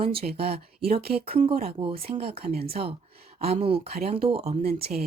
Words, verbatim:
이번 죄가 이렇게 큰 거라고 생각하면서 아무 가량도 없는 채